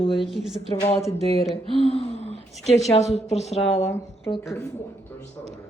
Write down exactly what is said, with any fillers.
яких закривала ті дири. Скільки часу просрала. Проти...